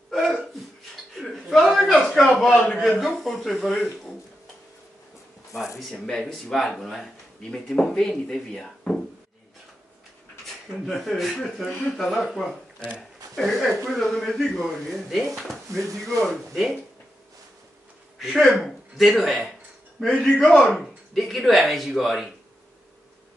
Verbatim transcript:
Fai che scappare che dopo sei fresco. Guarda, questi sono belli, questi valgono, eh. Li mettiamo in vendita e via. Questa, questa l'acqua eh. è, è quella di Medigori, eh? De? Medigori. De? Scemo. De dov'è? Medigori. De che dov'è Medigori?